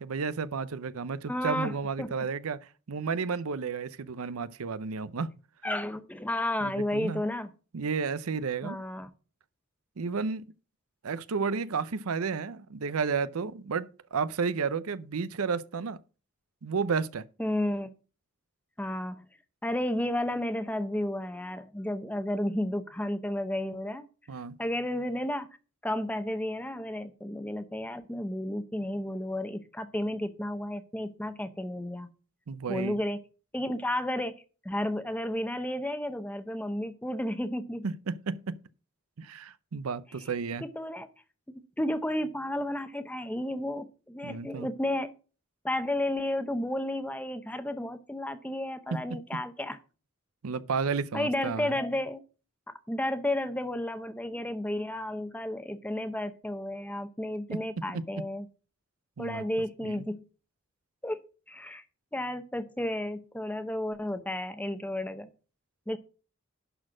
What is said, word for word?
कि भैया सर पाँच रुपए कम है, चुपचाप मुंह हाँ घुमा के चला जाएगा, क्या मुंह मन ही मन बोलेगा इसकी दुकान में आज के बाद नहीं आऊंगा। अरे, हाँ वही ना, तो ना। ये ऐसे ही रहेगा। हाँ। इवन एक्सट्रोवर्ट के काफी फायदे हैं देखा जाए तो, बट आप सही कह रहे हो कि बीच का रास्ता ना वो बेस्ट है। हम्म। हाँ। अरे ये वाला मेरे साथ भी हुआ है यार, जब अगर दुकान पे मैं गई हूँ ना, हाँ अगर इसने ना कम पैसे दिए ना मेरे, तो मुझे लगता है यार मैं बोलूँ कि नहीं बोलूँ, और इसका पेमेंट इतना हुआ है, इसने इतना कैसे ले लिया, वही। बोलू करे, लेकिन क्या करे, घर अगर बिना ले जाएंगे तो घर पे मम्मी कूट देंगी बात तो सही है। कि तूने तुझे कोई पागल बनाते था ये वो, वही तो। उतने पैसे ले लिए हो तो बोल नहीं पाई, घर पे तो बहुत चिल्लाती है, पता नहीं क्या क्या। मतलब पागल ही भाई समझता डरते है। डरते डरते डरते बोलना पड़ता है कि अरे भैया अंकल इतने पैसे हुए हैं, आपने इतने काटे हैं, थोड़ा बात तो देख सही है। लीजिए। यार सच में थोड़ा तो वो होता है इंट्रोवर्ट का, लेकिन